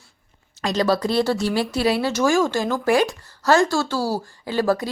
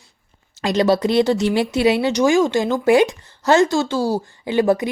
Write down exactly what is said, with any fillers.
એટલે બકરીએ તો ધીમેકથી રહીને જોયું તો એનું પેટ હલતું હતું. એટલે બકરી